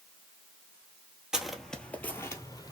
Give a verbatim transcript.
(no speech)